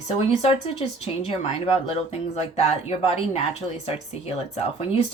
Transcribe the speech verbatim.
So when you start to just change your mind about little things like that, your body naturally starts to heal itself. When you start